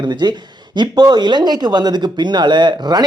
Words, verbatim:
இருந்துச்சு. இப்போ இலங்கைக்கு வந்ததுக்கு பின்னால